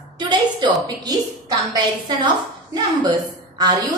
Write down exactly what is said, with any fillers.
Today's topic is comparison of numbers. Are you